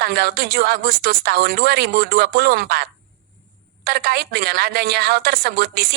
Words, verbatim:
tanggal tujuh Agustus tahun dua ribu dua puluh empat. Terkait dengan adanya hal tersebut di